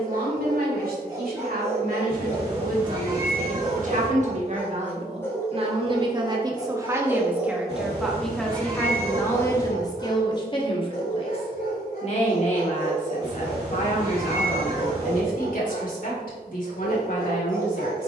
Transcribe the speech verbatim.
It's long been my wish that he should have the management of the woods on Wednesday, which happened to be very valuable. Not only because I think so highly of his character, but because he had the knowledge and the skill which fit him for the place. Nay, nay, lad, said Seth, thy honour's our honour, and if thee gets respect, thee'st won it by thy own deserts.